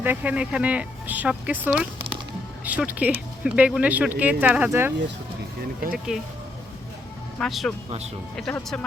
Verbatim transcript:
দেখেন এখানে সব কিছুর শুটকি, বেগুনের শুটকি চার হাজার। এটা কি মাশরুম? মাশরুম এটা হচ্ছে